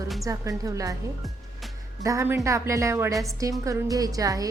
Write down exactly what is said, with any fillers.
करून झाकण ठेवलं आहे. दहा मिनिटं आपल्याला या वड्या स्टीम करून घ्यायच्या आहे.